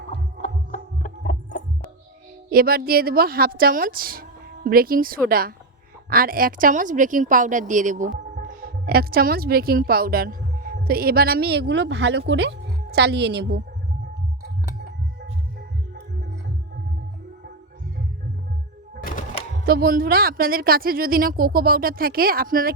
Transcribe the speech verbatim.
এবার দিয়ে দেব হাফ চামচ বেকিং সোডা আর এক চামচ বেকিং পাউডার দিয়ে দেব, এক চামচ বেকিং পাউডার। তো এবার আমি এগুলো ভালো করে চালিয়ে নেব। তো বন্ধুরা, আপনাদের কাছে যদি না কোকো পাউডার থাকে আপনারা